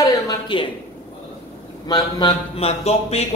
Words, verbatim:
ma chi è? Ma, ma, ma doppi